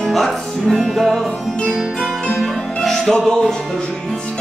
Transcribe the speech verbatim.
отсюда, что должно жить